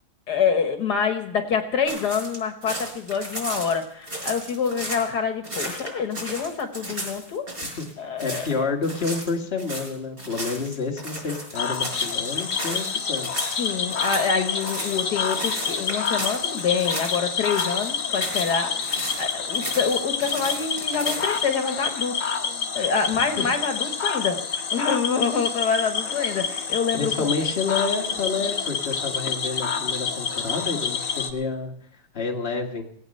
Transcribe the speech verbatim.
É, mas daqui a três anos, mais quatro episódios de uma hora. Aí eu fico com aquela cara de, poxa, não podia lançar tudo junto? É... é pior do que um por semana, né? Pelo menos esse você espera da semana, sim, aí o, tem outros, uma semana tudo bem, agora três anos, pode esperar. Os, os personagens já vão crescer, já vão estar adultos. Mais, mais adultos ainda. mais adultos ainda. Eu lembro. Principalmente como... na época, né? Porque eu tava revendo a primeira temporada e você vê a, a Eleven.